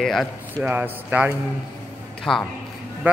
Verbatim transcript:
at uh, starting time.